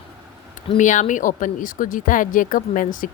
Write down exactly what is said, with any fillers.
Miami open इसको जीता है जेकब मेंसिक